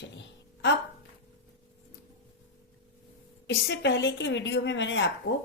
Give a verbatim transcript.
चलिए, अब इससे पहले के वीडियो में मैंने आपको